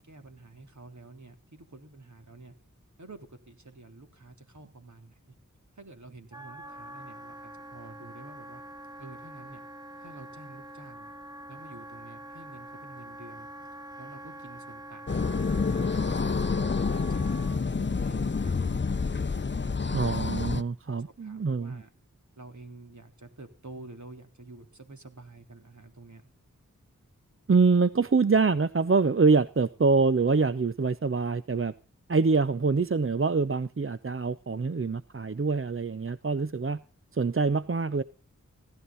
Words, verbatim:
แก้ปัญหาให้เขาแล้วเนี่ยที่ทุกคนมีปัญหาแล้วเนี่ยแล้วโดยปกติเฉลี่ยลูกค้าจะเข้าประมาณไหนถ้าเกิดเราเห็นจำนวนลูกค้าได้เนี่ยเราอาจจะพอดูได้ว่าแบบว่าเออถ้างั้นเนี่ยถ้าเราจ้างลูกจ้างแล้วมาอยู่ตรงเนี้ยให้เงินเขาเป็นเงินเดือนแล้วเราก็กินส่วนต่างอ๋อครับสอบถามว่าเราเองอยากจะเติบโตหรือเราอยากจะอยู่แบบสบายๆกันอาหารตรงเนี้ยอืมมันก็พูดยากนะครับว่าแบบเอออยากเติบโตหรือว่าอยากอยู่สบายๆแต่แบบไอเดียของคนที่เสนอว่าเออบางทีอาจจะเอาของอย่างอื่นมาขายด้วยอะไรอย่างเงี้ยก็รู้สึกว่าสนใจมากๆเลย